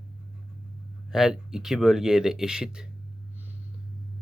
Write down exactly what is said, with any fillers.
Her iki bölgeye de eşit